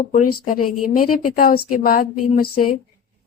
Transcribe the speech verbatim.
पुरुष करेगी। मेरे पिता उसके बाद भी मुझसे